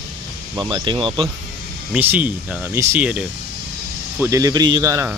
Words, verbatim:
Mamat tengok apa? Misi. Ha, misi ada. Food delivery jugalah.